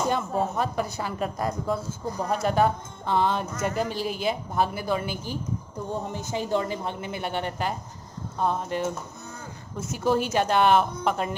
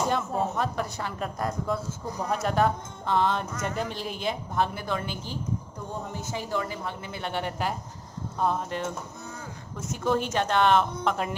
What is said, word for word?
बहुत परेशान करता है, बिकॉज उसको बहुत ज़्यादा जगह मिल गई है भागने दौड़ने की, तो वो हमेशा ही दौड़ने भागने में लगा रहता है और उसी को ही ज़्यादा पकड़ने